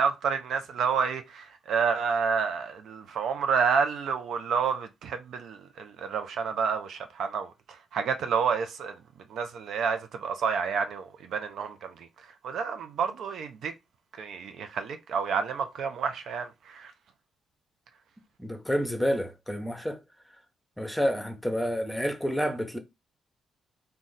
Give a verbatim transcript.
اكتر الناس اللي هو ايه آه في عمر اقل، واللي هو بتحب الروشنه بقى والشبحانه والحاجات اللي هو اس الناس اللي هي عايزه تبقى صايعه يعني ويبان انهم جامدين، وده برضو يديك يخليك او يعلمك قيم وحشه يعني. ده قيم زبالة، قيم وحشة يا باشا. انت بقى العيال كلها بتلاقي